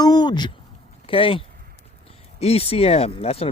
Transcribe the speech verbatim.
huge. Okay, E C M. That's an